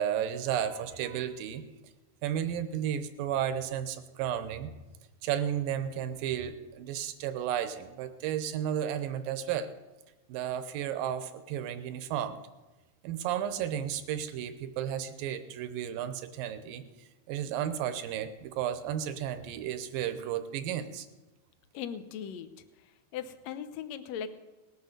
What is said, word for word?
a desire for stability. Familiar beliefs provide a sense of grounding. Challenging them can feel destabilizing, but there's another element as well, the fear of appearing uniformed. In formal settings, especially, people hesitate to reveal uncertainty. It is unfortunate because uncertainty is where growth begins. Indeed. If anything, intellect